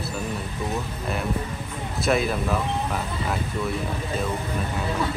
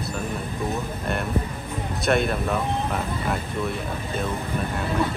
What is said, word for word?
sân nâng tua em chơi đầm đó bạn ai chui treo nâng hàng máy